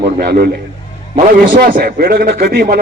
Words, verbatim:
मिळालेलं आहे. मला विश्वास आहे पेडगनं कधी मला